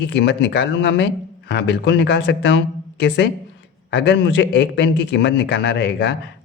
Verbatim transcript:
की कीमत निकाल लूँगा मैं? हाँ बिल्कुल निकाल सकता हूँ। कैसे? अगर मुझे एक पेन की कीमत निकालना रहेगा